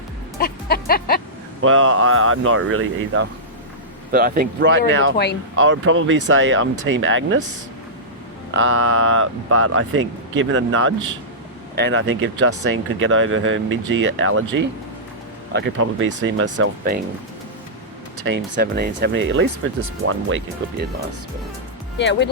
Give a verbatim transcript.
Well, I, I'm not really either. But I think right You're now, I would probably say I'm Team Agnes. Uh, but I think given a nudge, and I think if Justine could get over her midgie allergy, I could probably see myself being Team seventeen seventy, at least for just one week. It could be nice. But... Yeah, we'd